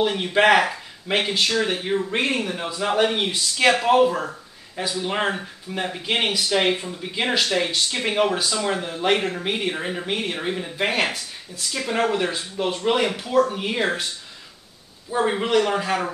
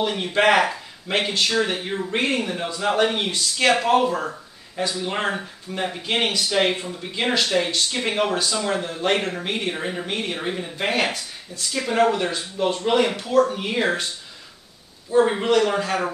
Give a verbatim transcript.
holding you back, making sure that you're reading the notes, not letting you skip over, as we learn from that beginning stage, from the beginner stage, skipping over to somewhere in the late intermediate or intermediate or even advanced, and skipping over those really important years where we really learn how to